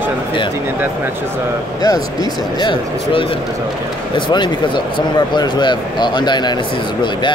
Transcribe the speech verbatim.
And the fifteen yeah. in death matches. Uh, yeah, it's decent. Yeah, it's, it's, it's really good. Result, yeah. It's funny because some of our players who have uh, Undying Dynasties is really bad.